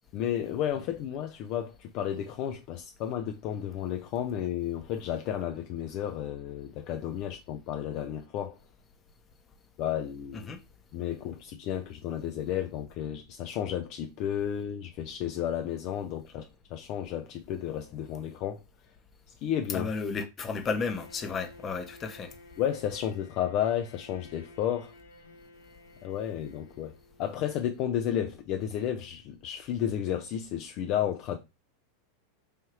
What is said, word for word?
Mais ouais, en fait, moi, tu vois, tu parlais d'écran, je passe pas mal de temps devant l'écran, mais en fait, j'alterne avec mes heures euh, d'académia, je t'en parlais la dernière fois. Bah, l- Mhm. mes cours de soutien que je donne à des élèves, donc euh, ça change un petit peu, je vais chez eux à la maison, donc ça, ça change un petit peu de rester devant l'écran, ce qui est Ah bien. bah, le- l'effort n'est pas le même, hein, c'est vrai. Ouais, ouais, tout à fait. Ouais, ça change de travail, ça change d'effort. Ah ouais, donc ouais. Après, ça dépend des élèves. Il y a des élèves, je, je file des exercices et je suis là en train